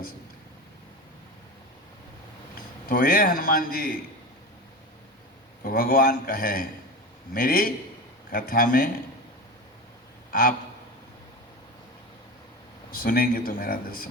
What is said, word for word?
तो ये हनुमान जी को भगवान कहे मेरी कथा में आप सुनेंगे तो मेरा दर्शन